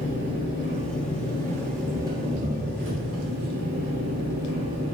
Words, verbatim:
(no speech)